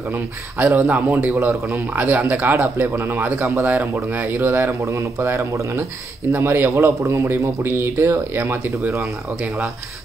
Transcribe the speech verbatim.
இருக்கணும், அதில் வந்து அமௌண்ட் இவ்வளோ இருக்கணும், அது அந்த கார்டு அப்ளை பண்ணணும், அதுக்கு ஐம்பதாயிரம் போடுங்க, இருபதாயிரம் போடுங்க, முப்பதாயிரம் போடுங்கன்னு இந்த மாதிரி எவ்வளோ பிடுங்க முடியுமோ பிடுங்கிட்டு ஏமாற்றிட்டு போயிடுவாங்க. ஓகேங்களா?